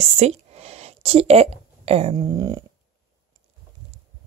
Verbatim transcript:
C, qui est euh,